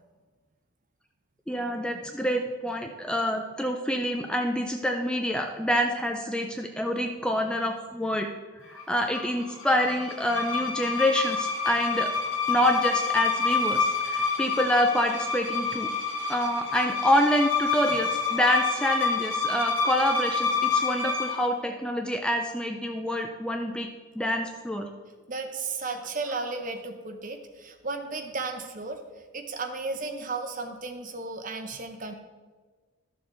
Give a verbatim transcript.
Yeah, that's great point. Uh, through film and digital media, dance has reached every corner of world. Uh, it inspiring uh, new generations and not just as viewers. People are participating too. Uh, and online tutorials, dance challenges, uh, collaborations. It's wonderful how technology has made the world one big dance floor. That's such a lovely way to put it. One big dance floor. It's amazing how something so ancient can